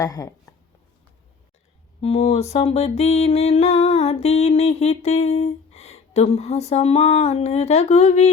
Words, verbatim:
है। मौसम दीन ना दीन हित तुम्हा समान रघुवीर,